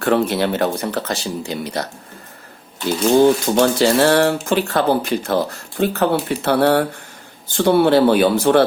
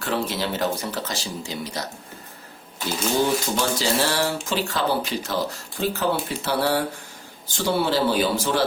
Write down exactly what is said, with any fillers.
그런 개념이라고 생각하시면 됩니다. 그리고 두 번째는 프리카본 필터. 프리카본 필터는 수돗물에 뭐 염소라